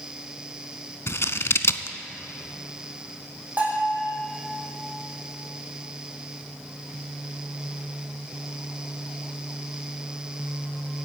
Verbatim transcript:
(no speech)